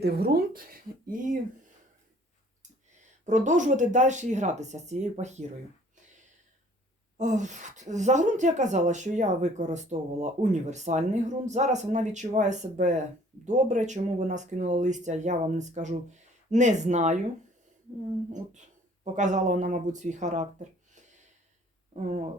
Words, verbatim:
в ґрунт і продовжувати далі гратися з цією пахірою. За ґрунт я казала, що я використовувала універсальний ґрунт. Зараз вона відчуває себе добре. Чому вона скинула листя, я вам не скажу. Не знаю. От, показала вона, мабуть, свій характер.